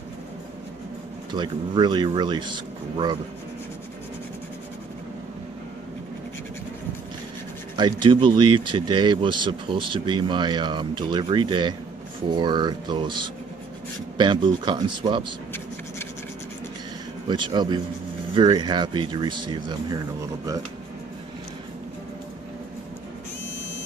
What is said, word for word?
to like really, really scrub. I do believe today was supposed to be my um, delivery day for those bamboo cotton swabs, which I'll be very happy to receive them here in a little bit.